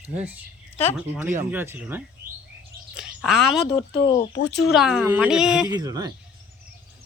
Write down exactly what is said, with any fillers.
আম ধরতো প্রচুর আম, মানে